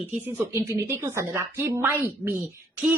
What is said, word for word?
ที่สิ้นสุด Infinity คือสัญลักษณ์ที่ไม่มีที่